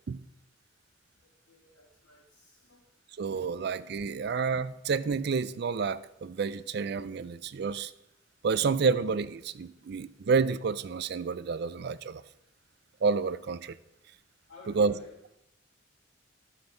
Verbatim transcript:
So like eh, uh, technically, it's not like a vegetarian meal. It's just, but it's something everybody eats. It, we, very difficult to not see anybody that doesn't like jollof all over the country because